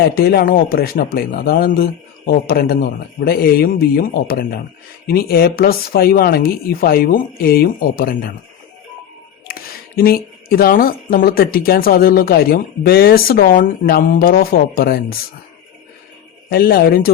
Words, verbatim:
ഡാറ്റയിലാണ് operation apply ചെയ്യുന്നത്. അതാണ് എന്ത് ഓപ്പറൻ്റ് എന്ന് പറയുന്നത്. ഇവിടെ എയും ബിയും ഓപ്പറൻ്റ് ആണ്. ഇനി എ പ്ലസ് ഫൈവ് ആണെങ്കിൽ ഈ ഫൈവും എയും ഓപ്പറൻ്റ് ആണ്. ഇനി ഇതാണ് നമ്മൾ തെറ്റിക്കാൻ സാധ്യതയുള്ള കാര്യം. Based on number of operands. എല്ലാവരും